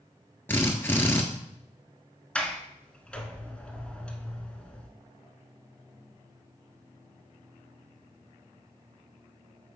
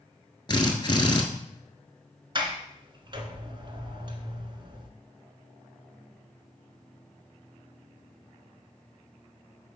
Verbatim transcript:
(no speech)